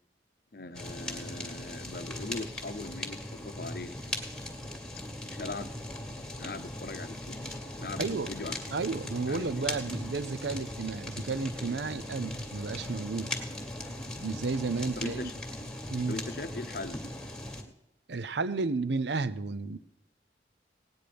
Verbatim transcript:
Eh, bello, io lo stavo almeno lo pari, شلعب قاعد بتفرج على الفيلم، قاعد بشوف ايوه فيديو عن ايوه ما بقول لك بقى، ده الذكاء الاجتماعي. الذكاء الاجتماعي قل ما بقاش موجود، مش زي زمان طب انت تلاقي. ش- طب مم. انت شايف ايه الحل؟ الحل من الاهل وال-